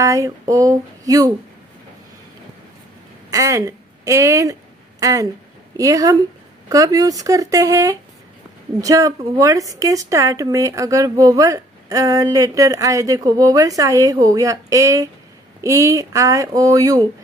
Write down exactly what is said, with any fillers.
I O U, N, N, N, ये हम कब यूज करते हैं? जब वर्ड्स के स्टार्ट में अगर वोवल लेटर आए, देखो वोवल्स आए हो या ए, ई, आई, ओ, यू,